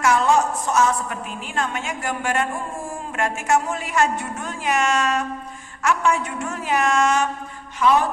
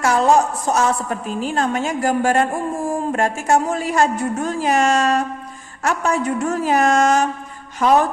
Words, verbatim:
Kalau soal seperti ini namanya gambaran umum, berarti kamu lihat judulnya. Apa judulnya? How